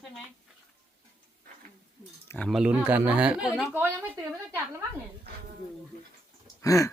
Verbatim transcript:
ใช่ไหมอ่ะมาลุ้นกันนะฮะโกยังไม่ตื่นไม่ต้องจับแล้วมั้งเนี่ย